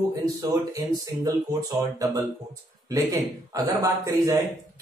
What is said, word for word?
To insert in single quotes और double quotes. लेकिन अगर बात करी जाए